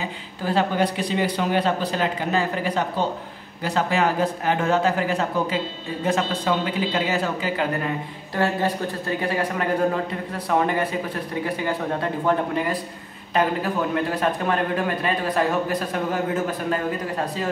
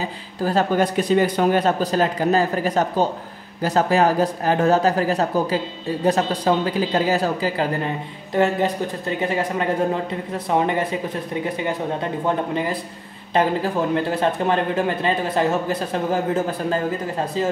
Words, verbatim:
तो वैसे आपको गैस किसी भी एक सॉन्ग गैस आपको सेलेक्ट करना है। फिर गैस आपको गैस आपको यहाँ गैस ऐड हो जाता है। फिर गैस आपको ओके गैस आपको सॉन्ग पे क्लिक करके ऐसा ओके कर देना है। तो गैस कुछ इस तरीके से गैस अपना जो नोटिफिकेशन साउंड है गैस कुछ इस तरीके से गैस हो जाता है डिफॉल्ट अपने गैस टेक्निकल फोन में। तो गैस आज के हमारे वीडियो में इतना है। तो गैस आई होप गैस सभी को वीडियो पसंद आई होगी। तो गैस ऐसे